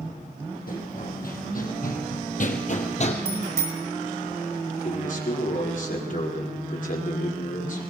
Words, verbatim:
Can you scoot or on the set during pretending ignorance?